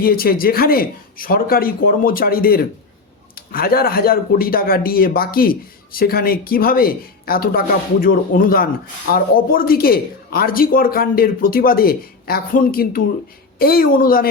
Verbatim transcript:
দিয়েছে, যেখানে সরকারি কর্মচারীদের হাজার হাজার কোটি টাকা দিয়ে বাকি, সেখানে কিভাবে এত টাকা পুজোর অনুদান। আর অপরদিকে আর জি কর কাণ্ডের প্রতিবাদে এখন কিন্তু এই অনুদানের